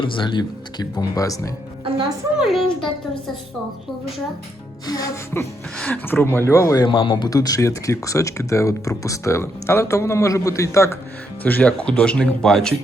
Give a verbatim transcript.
Взагалі такий бомбезний. А нас малюєш, де там засохло вже? Промальовує мама, бо тут ще є такі кусочки, де от пропустили. Але то воно може бути і так. Це ж як художник бачить.